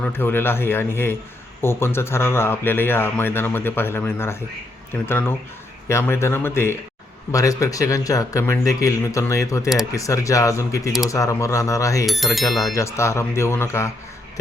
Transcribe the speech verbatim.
ठेवलेला आहे आणि हे ओपनचा थरारा आपल्याला या मैदानामध्ये पाहायला मिळणार आहे. तर मित्रांनो, या मैदानामध्ये बऱ्याच प्रेक्षकांच्या कमेंट देखील मित्रांनो येत होत्या की सर्जा अजून किती दिवस आरामावर राहणार आहे, सर्जाला जास्त आराम देऊ नका.